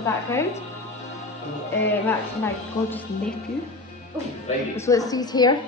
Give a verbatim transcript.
background. Uh, my, my gorgeous nephew. Oh, that's what he's here.